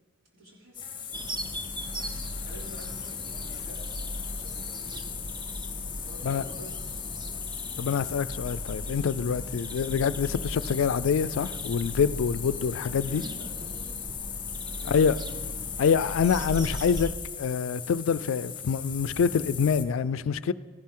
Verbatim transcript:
بقى طب انا هسألك سؤال. طيب انت دلوقتي رجعت لسه بتشرب سجاير عادية صح؟ والفيب والبود والحاجات دي؟ ايوه. ايوه انا انا مش عايزك آه، تفضل في في م- مشكلة الادمان، يعني مش مشكلة